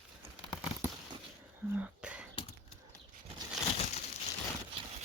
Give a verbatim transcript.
От.